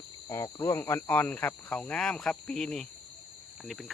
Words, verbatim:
ออกร่วงอ่อนๆครับเขางามครับปีนี้อันนี้เป็น